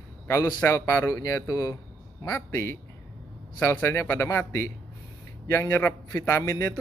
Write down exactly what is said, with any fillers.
Kalau sel parunya itu mati, sel-selnya pada mati, yang nyerap vitaminnya itu